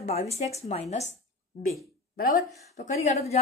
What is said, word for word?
બાવીસ x minus બે, બરાબર. તો કરી કાઢો તો